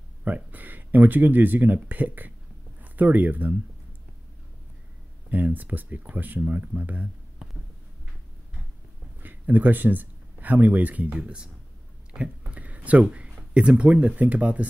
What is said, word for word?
Right. And what you're going to do is you're going to pick thirty of them. And it's supposed to be a question mark, my bad. And the question is, how many ways can you do this? Okay. So it's important to think about this